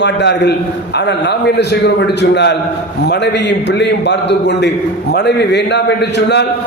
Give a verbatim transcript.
மாட்டார்கள். ஆனால் நாம் என்ன செய்கிறோம் என்று சொன்னால், மனைவியும் பிள்ளையும் பார்த்து கொண்டு மனைவி வேண்டாம் என்று சொன்னால்